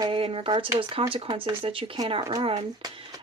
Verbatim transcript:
in regard to those consequences that you cannot run.